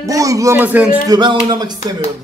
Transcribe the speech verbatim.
Bu uygulama seni tutuyor. Ben oynamak istemiyorum.